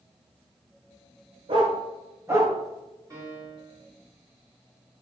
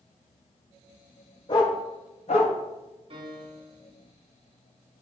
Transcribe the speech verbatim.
(no speech)